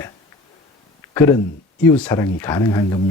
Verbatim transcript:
그런 이웃사랑이 가능한 겁니다.